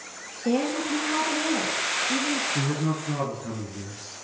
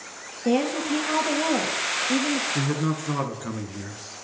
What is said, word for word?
Stand with me all the way. Even if... He did not thought of coming here.